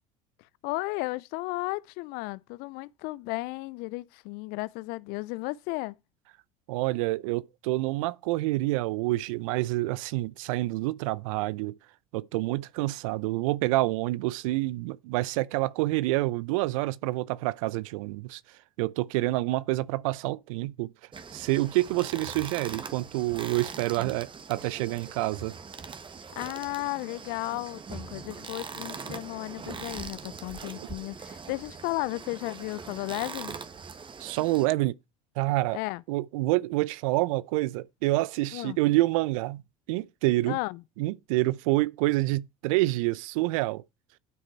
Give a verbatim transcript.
Oi, eu estou ótima. Tudo muito bem, direitinho, graças a Deus. E você? Olha, eu tô numa correria hoje, mas assim, saindo do trabalho, eu tô muito cansado. Eu vou pegar o ônibus e vai ser aquela correria, duas horas para voltar para casa de ônibus. Eu tô querendo alguma coisa para passar o tempo. Se- o que que você me sugere enquanto eu espero a- até chegar em casa? Ah, legal. Tem coisas boas pra gente ver no ônibus aí, né? Passar um tempinho. Deixa eu te falar, você já viu o Solo Leveling? Solo Leveling, cara, É. eu- vou, vou te falar uma coisa. Eu assisti, Ah, eu li o mangá inteiro, ah, inteiro. Foi coisa de três dias, surreal.